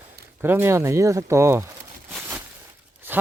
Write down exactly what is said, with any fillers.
그러면 이 녀석도